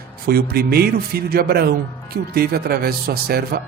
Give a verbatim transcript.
Foi o primeiro filho de Abraão, que o teve através de sua serva